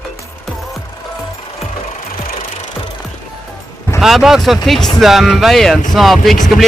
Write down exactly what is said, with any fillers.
Här bak så fixar de vägen snart det inte ska bli